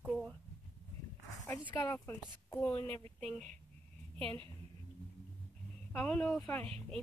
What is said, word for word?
school. I just got off from school and everything, and I don't know if I